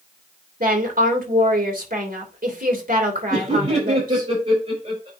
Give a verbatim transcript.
Then armed warriors sprang up, a fierce battle cry upon their lips.